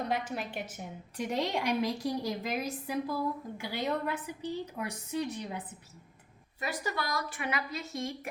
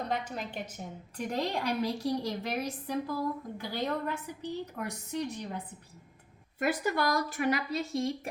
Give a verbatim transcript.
Welcome back to my kitchen. Today I'm making a very simple griot recipe or suji recipe. First of all, turn up your heat